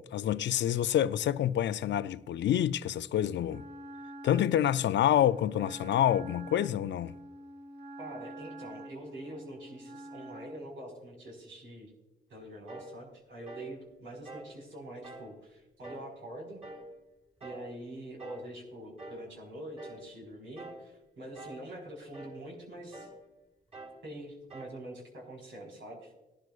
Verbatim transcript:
as notícias, você, você acompanha cenário de política, essas coisas, no, tanto internacional quanto nacional, alguma coisa ou não? Cara, então, eu leio as notícias online, eu não gosto muito de assistir telejornal, sabe? Aí eu leio mais as notícias online, tipo, quando eu acordo, e aí, ou às vezes, tipo, durante a noite, antes de dormir, mas assim, não me aprofundo muito, mas sei mais ou menos o que tá acontecendo, sabe?